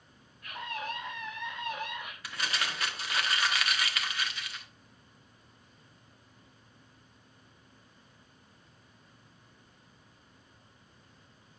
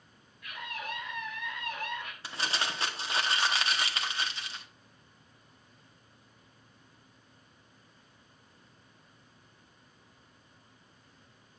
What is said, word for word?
(no speech)